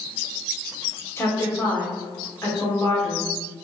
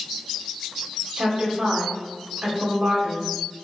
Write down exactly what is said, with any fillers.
Chapter five. At Bulawagan.